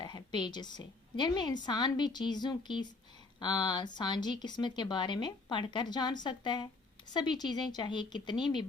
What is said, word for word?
जाता है पेजेस से, जिनमें इंसान भी चीज़ों की आ, सांझी किस्मत के बारे में पढ़कर जान सकता है। सभी चीज़ें चाहे कितनी भी